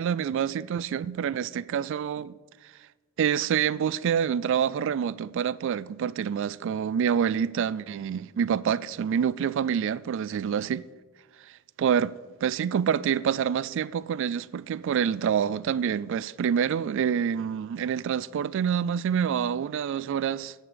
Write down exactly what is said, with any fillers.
la misma situación, pero en este caso estoy en búsqueda de un trabajo remoto para poder compartir más con mi abuelita, mi, mi papá, que son mi núcleo familiar, por decirlo así. Poder, pues sí, compartir, pasar más tiempo con ellos porque por el trabajo también, pues primero en, en el transporte nada más se me va una o dos horas